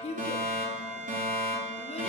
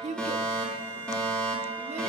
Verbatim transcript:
Here we go.